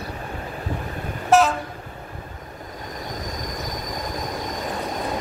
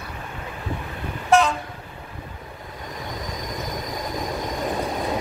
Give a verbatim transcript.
(no speech)